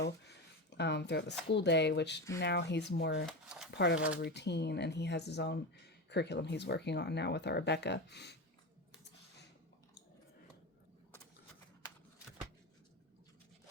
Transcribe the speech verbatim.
um, throughout the school day, which now he's more part of our routine, and he has his own curriculum he's working on now with our Rebecca.